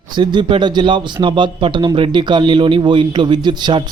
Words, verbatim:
సిద్దిపేట జిల్లా ఉస్నాబాద్ పట్టణం రెడ్డి కాలనీలోని ఓ ఇంట్లో విద్యుత్ షార్ట్